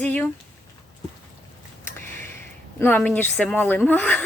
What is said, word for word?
Ну, а мені ж все мало і мало.